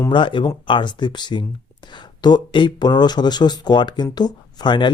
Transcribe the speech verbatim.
বুমরা এবং আর্শদীপ সিং। তো এই পনেরো সদস্য স্কোয়াড কিন্তু ফাইনালি